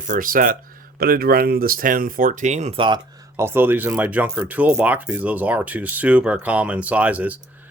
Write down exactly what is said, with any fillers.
first set, but I'd run this ten fourteen and thought I'll throw these in my junker toolbox because those are two super common sizes.